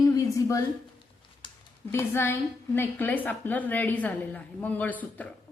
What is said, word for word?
Invisible design necklace आपलं ready झालेलं आहे. मंगळसूत्र